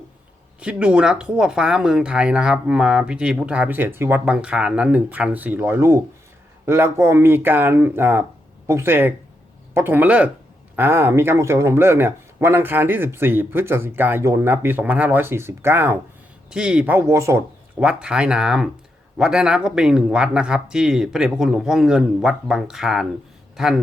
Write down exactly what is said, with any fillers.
คิดดูนะทั่วฟ้าเมืองไทยนะครับมาพิธีพุทธาภิเษกที่วัดบางคลานนั้น หนึ่งพันสี่ร้อย รูปแล้วก็มีการปลุกเสกปฐมฤกษ์อ่ามีการปลุกเสกปฐมฤกษ์เนี่ยวันอังคารที่สิบสี่พฤศจิกายนนะปีสองพันห้าร้อยสี่สิบเก้าที่พระอุโบสถวัดท้ายน้ำวัดท้ายน้ำก็เป็นอีกหนึ่งวัดนะครับที่พระเดชพระคุณหลวงพ่อเงินวัดบางคลานท่าน